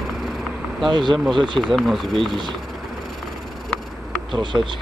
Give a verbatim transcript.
Także możecie ze mną zwiedzić troszeczkę